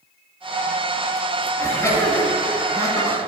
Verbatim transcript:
(no speech)